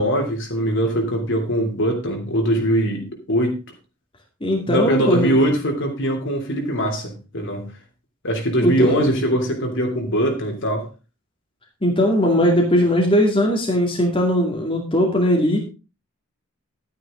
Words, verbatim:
nove, que se eu não me engano foi campeão com o Button, ou dois mil e oito. Não, Então, perdão, dois mil e oito foi campeão com o Felipe Massa, perdão. Acho que o, do- dois mil e onze chegou a ser campeão com o Button e tal. então, mas depois de mais de dez anos sem, sem estar no, no topo, né? Ali,